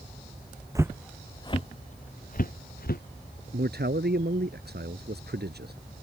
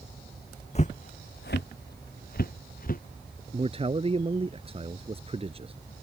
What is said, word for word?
Mortality among the exiles was prodigious.